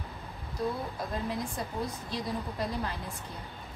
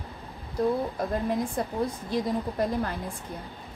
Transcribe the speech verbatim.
तो अगर मैंने सपोज़ ये दोनों को पहले माइनस किया